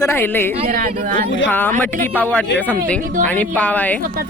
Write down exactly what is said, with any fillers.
राहिले हा मटकी पाव वाटते समथिंग आणि पाव आहे